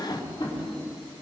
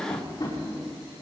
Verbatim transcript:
(no speech)